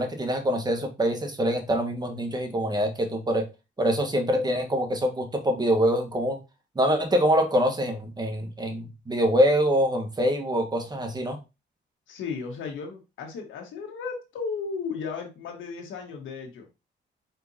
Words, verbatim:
que tienes a conocer de esos países suelen estar en los mismos nichos y comunidades que tú, por, e- por eso siempre tienen como que esos gustos por videojuegos en común. Normalmente, ¿cómo los conoces? ¿En, en, en videojuegos o en Facebook o cosas así, no? Sí, o sea, yo hace, hace rato, ya va más de diez años de hecho.